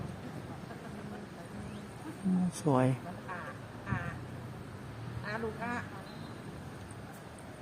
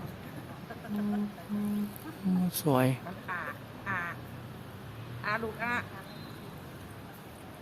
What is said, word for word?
สวยอ่าอ่าอ่าลูกอ่ะ